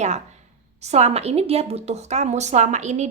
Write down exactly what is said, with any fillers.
ya selama ini dia butuh kamu, selama ini